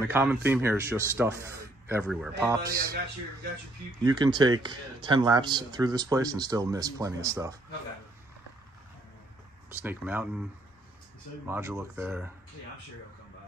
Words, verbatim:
The common theme here is just stuff everywhere. Pops. Hey, buddy, I got your, got your you can take ten laps through this place and still miss plenty of stuff. Okay. Snake Mountain, Module look there. Yeah, I'm sure he'll come by.